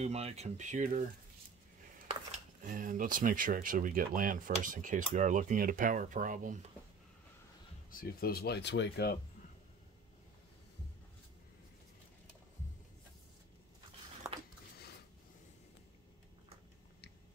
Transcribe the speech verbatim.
my computer, and let's make sure actually we get LAN first in case we are looking at a power problem. See if those lights wake up.